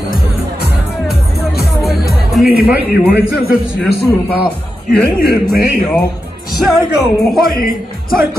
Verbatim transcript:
你们以为这就结束了吗？远远没有。下一个，我欢迎在。